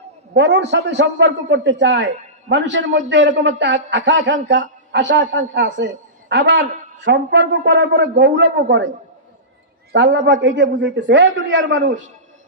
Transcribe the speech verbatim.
বড়র সাথে সম্পর্ক করতে চায়। মানুষের মধ্যে এরকম একটা আশা আকাঙ্ক্ষা আশা আকাঙ্ক্ষা আছে, আবার সম্পর্ক করার পরে গৌরবও করে। আল্লাহ পাক এই যে বুঝাইতেছে, হে দুনিয়ার মানুষ,